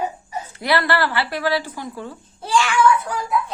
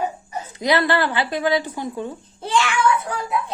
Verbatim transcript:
রিয়ান দাঁড়া, ভাই পেবার একটু ফোন করু।